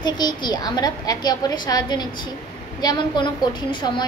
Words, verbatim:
থেকেই কি আমরা একে অপরের সাহায্য নিচ্ছি। যেমন কোনো কঠিন সময়